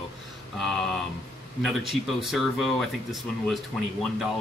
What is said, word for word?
Um, another cheapo servo. I think this one was twenty-one dollars.